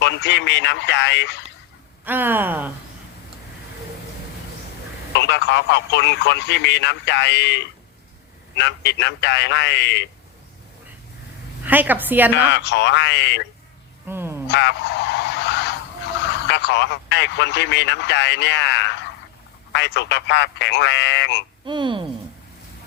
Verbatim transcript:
คนที่มีน้ำใจเออผมก็ขอขอบคุณคนที่มีน้ำใจน้ำจิตน้ำใจให้ให้กับเซียนเนาะก็ขอให้อืมครับก็ขอให้คนที่มีน้ำใจเนี่ยให้สุขภาพแข็งแรงอืม